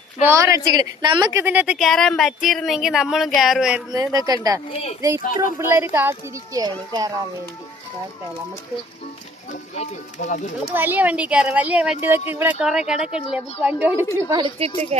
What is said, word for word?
ബോറടിച്ചിട്ട് നമുക്ക് ഇതിന്റെ അകത്ത് കയറാൻ പറ്റിയിരുന്നെങ്കിൽ നമ്മളും കയറുമായിരുന്നു. ഇതൊക്കെ ഉണ്ടാ ഇത് ഇത്രയും പിള്ളേര് കാത്തിരിക്കുകയാണ് കയറാൻ വേണ്ടി. നമുക്ക് നമുക്ക് വലിയ വണ്ടി കയറാം. വലിയ വണ്ടി ഇതൊക്കെ ഇവിടെ കൊറേ കിടക്കണില്ലേ, നമുക്ക് വണ്ടി ഓടിച്ച് പഠിച്ചിട്ട്